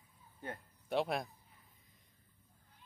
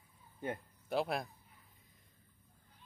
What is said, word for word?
Yeah. Tốt ha.